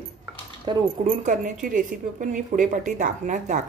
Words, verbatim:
तर उकडून करण्याची रेसिपी पण मी पुढे पाठी दाखवणार दाख